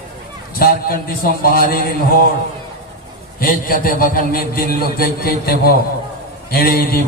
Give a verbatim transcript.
Jharkhand disong bahari rin hor hej kate bakan mid din lo kai kai tebo erei di